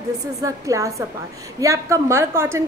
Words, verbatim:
This is the class apart. ये आपका मल कॉटन